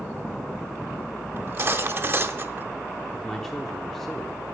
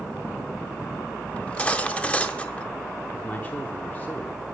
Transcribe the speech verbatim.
My children are silly.